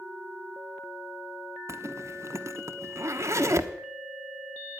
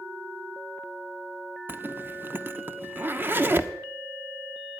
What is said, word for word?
(no speech)